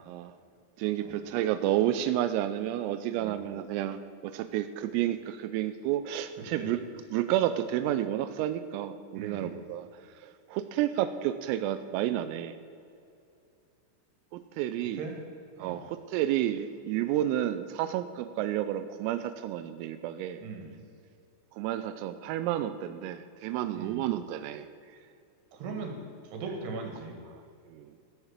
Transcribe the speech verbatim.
어, 비행기표 차이가 너무 심하지 않으면 어지간하면 그냥 어차피 그 비행기가 그 비행기고 사실 물, 물가가 또 대만이 워낙 싸니까 음. 우리나라보다 호텔 가격 차이가 많이 나네. 호텔이 호텔? 어, 호텔이 일본은 사 성급 가려고 그러면 구만 사천 원인데 일 박에 음. 구만 사천 원 팔만 원대인데 대만은 오만 음. 원대네. 그러면 더더욱 대만이지. 음.